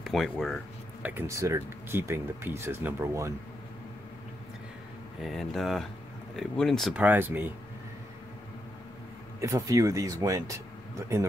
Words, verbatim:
point where I considered keeping the piece as number one. And uh, it wouldn't surprise me if a few of these went in the